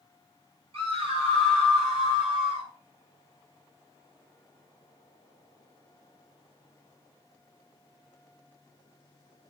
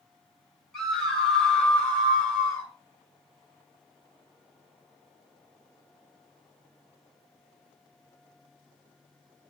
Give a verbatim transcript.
(no speech)